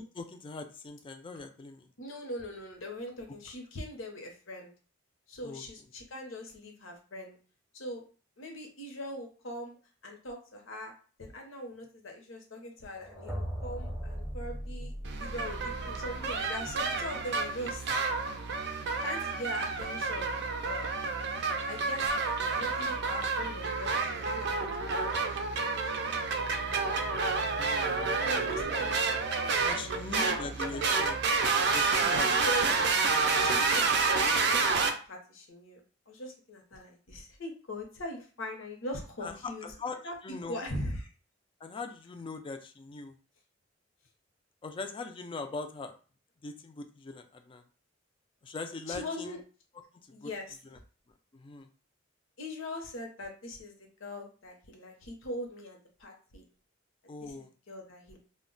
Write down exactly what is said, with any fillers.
talking to her at the same time. That what you're telling me. No, no, no, no. They weren't talking. She came there with a friend, so Oh, she's okay. she can't just leave her friend. So maybe Israel will come and talk to her. Then Anna will notice that Israel is talking to her, and they will come and probably Israel will give him something like that. So two of them were just trying to get her attention. But I guess maybe our friend was just too occupied. So she was not But she knew that they were coming. she knew before they came to the party. She knew. I was just looking at her like this. Hey God, it's how you find her. You just And how, and confused. how did Just you be know? quiet. And how did you know that she knew? Or should I say, how did you know about her dating both Israel and Adnan? Or should I say, She liking, wasn't. talking to both Yes. Israel and Adnan? Mm-hmm. Israel said that this is the girl that he like. He told me at the party that this is Oh, the girl that he